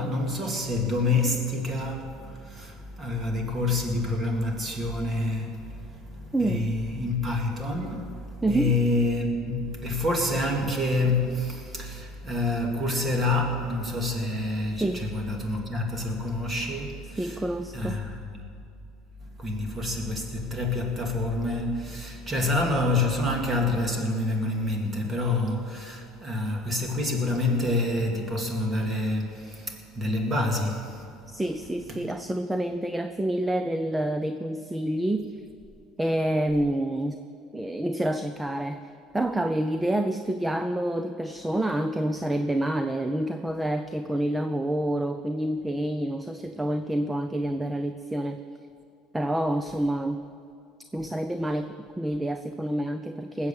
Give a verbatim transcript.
Non so se Domestica aveva dei corsi di programmazione mm. in Python mm-hmm. e, e forse anche uh, Coursera, non so se sì. ci hai guardato un'occhiata, se lo conosci. Sì, conosco. Uh, quindi forse queste tre piattaforme, cioè saranno, ce ne sono anche altre adesso non mi vengono in mente, però uh, queste qui sicuramente ti possono dare delle basi. Sì, sì, sì, assolutamente, grazie mille del, dei consigli e um, inizierò a cercare. Però cavoli, l'idea di studiarlo di persona anche non sarebbe male, l'unica cosa è che con il lavoro, con gli impegni, non so se trovo il tempo anche di andare a lezione. Però insomma non sarebbe male come idea secondo me, anche perché